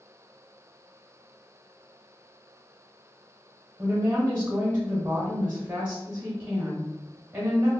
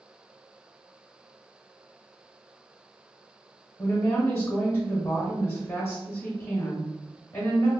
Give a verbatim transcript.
When a man is going to the bottom as fast as he can, and enough